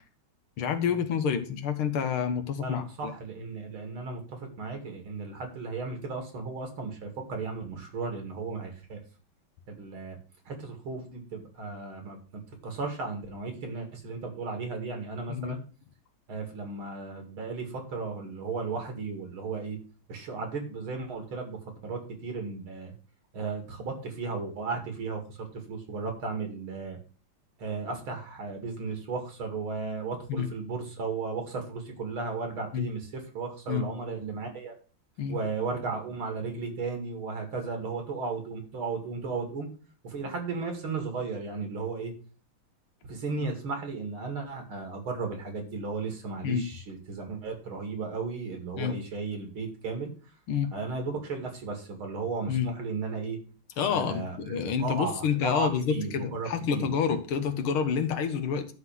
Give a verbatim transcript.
مش عارف، دي وجهة نظري، بس مش عارف انت لا متفق لا معايا ولا صح، لا. لان لان انا متفق معاك ان الحد اللي هيعمل كده اصلا هو اصلا مش هيفكر يعمل مشروع، لان هو هيخاف. ال- حته الخوف دي بتبقى ما ما بتتكسرش عند نوعيه الناس اللي انت بتقول عليها دي. يعني انا مثلا مم. آه، في لما بقالي فتره اللي هو لوحدي واللي هو ايه، الش- عديت زي ما قلت لك بفترات كتير ان آه، آه، اتخبطت فيها ووقعت فيها وخسرت فلوس، وجربت اعمل آه، افتح بيزنس واخسر و- وادخل في مم. البورصه واخسر فلوسي كلها وارجع ابتدي من مم. الصفر واخسر مم. العملاء اللي معايا مم. و- وارجع اقوم على رجلي تاني، وهكذا اللي هو تقع وتقوم تقع وتقوم تقع وتقوم. وفي الى حد ما في سن صغير، يعني اللي هو ايه، في سني يسمح لي ان انا آه، اجرب الحاجات دي، اللي هو لسه مم. معليش التزامات رهيبه قوي، اللي هو ايه مم. شايل بيت كامل. مم. انا يا دوبك شايل نفسي بس، فاللي هو مسموح مم. لي ان انا ايه، اه، آه، انت بص، اقع انت اه واقع بالظبط كتير كده، واجرب حقل كتير. تجارب، تقدر تجرب اللي انت عايزه دلوقتي.